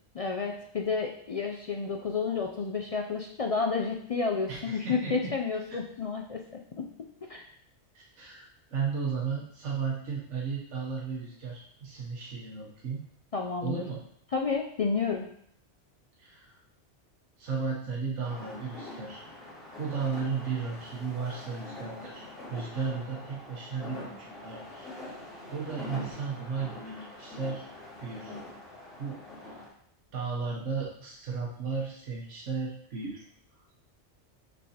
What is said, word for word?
Evet, bir de yaş yirmi dokuz olunca otuz beşe yaklaşınca daha da ciddiye alıyorsun. Gülüp geçemiyorsun maalesef. Ben de o zaman Sabahattin Ali Dağlar ve Rüzgar isimli şiirini okuyayım. Olur Tamamdır. mu? Tabii, dinliyorum. Sabahattin Ali Dağlar ve Rüzgar. Bu dağların bir rakibi varsa rüzgardır. Rüzgar burada tek başına bir hükümdardır. Burada insan humayla bilinçler büyür. Bu dağlarda ıstıraplar, sevinçler büyür.